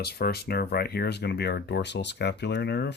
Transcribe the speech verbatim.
This first nerve right here is going to be our dorsal scapular nerve.